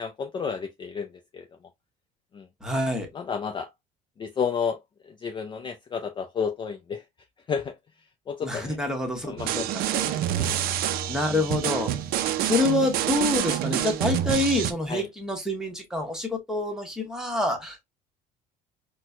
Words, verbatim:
あ、コントロールはできているんですけれども、うん。はい。まだまだ、理想の自分のね、姿とは程遠いんで、もうちょっとね、なるほど、そ頑張って欲しかったですね。なるほど。それはどうですかね。じゃ、大体そのはい。平均の睡眠時間、お仕事の日は